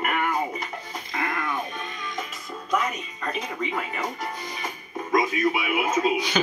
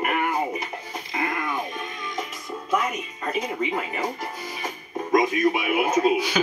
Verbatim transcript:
Ow! Ow! Laddie, aren't you going to read my note? Brought to you by Lunchables.